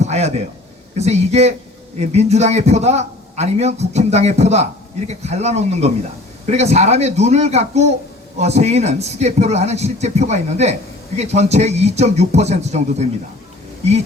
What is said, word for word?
봐야 돼요. 그래서 이게 민주당의 표다 아니면 국힘당의 표다 이렇게 갈라놓는 겁니다. 그러니까 사람의 눈을 갖고 어, 세이는 수개표를 하는 실제 표가 있는데 그게 전체의 이 점 육 퍼센트 정도 됩니다. 이